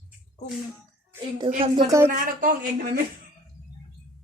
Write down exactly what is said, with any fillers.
กุ้งเองเองมาดูนะแล้วกล้องเองทำไมไม่